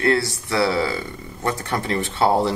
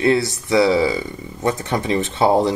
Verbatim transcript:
is the what the company was called.